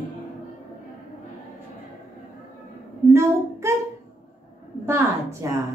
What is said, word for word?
नौकर बाजार।